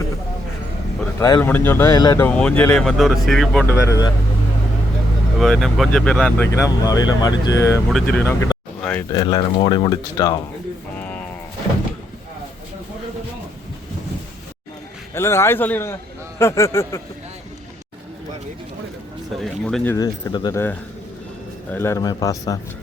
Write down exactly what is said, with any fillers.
ஒரு ட்ரையல் முடிஞ்சோடனே எல்லாட்ட மூஞ்சிலையும் வந்து ஒரு சிரிப்போண்டு வருது. இப்போ இன்னும் கொஞ்சம் பேர் தான் இருக்கிறோம், அவையில் மடித்து முடிச்சிருக்கணும் கிட்ட. ரைட், எல்லோரும் மூடி முடிச்சிட்டோம். எல்லாரும் ஹாய் சொல்லிடுங்க. சரி, முடிஞ்சது. கிட்டத்தட்ட எல்லாருமே பாஸ் தான்.